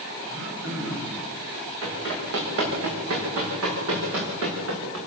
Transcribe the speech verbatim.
(no speech)